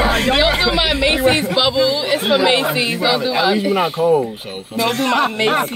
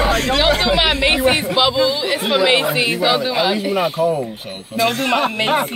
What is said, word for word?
Don't do my Macy's bubble. It's for Macy's. Don't do my. At least you're not cold, so. Don't do my Macy's.